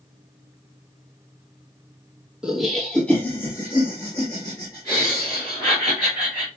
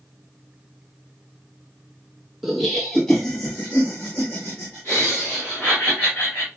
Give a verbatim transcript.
(no speech)